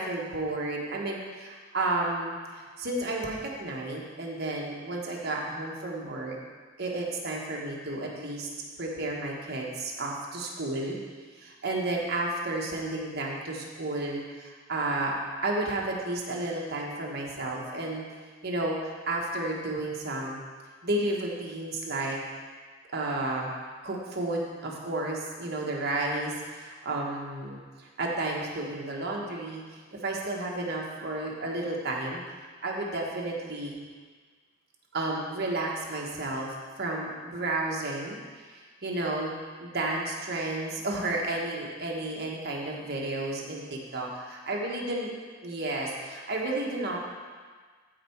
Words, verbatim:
feel bored. I mean, um, since I work at night, and then once I got home from work, it, it's time for me to at least prepare my kids off to school. And then after sending them to school, uh, I would have at least a little time for myself. And, you know, after doing some daily routines like uh, cook food, of course, you know, the rice, um, at times doing the laundry. If I still have enough for a little time, I would definitely um, relax myself from browsing, you know, dance trends or any any any kind of videos in TikTok. I really didn't. Yes, I really did not